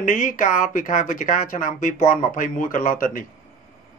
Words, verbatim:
นี้การปีคายวิจการชนะปีปอนมาพายมวยกันเราตัดนี่